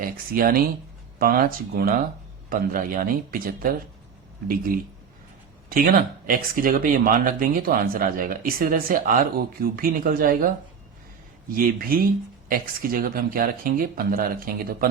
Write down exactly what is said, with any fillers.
X यानी पांच गुणा पंद्रह यानी पिचहत्तर डिग्री। ठीक है ना, एक्स की जगह पे ये मान रख देंगे तो आंसर आ जाएगा। इसी तरह से आर ओ क्यूब भी निकल जाएगा, ये भी एक्स की जगह पे हम क्या रखेंगे पंद्रह रखेंगे तो